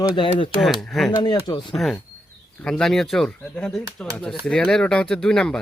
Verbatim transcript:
চোর দেখা যায়, চোর খানদানিয়া চোর, হ্যাঁ খানদানিয়া চোর। দেখেন দেখি সিরিয়ালের ওটা হচ্ছে দুই নাম্বার।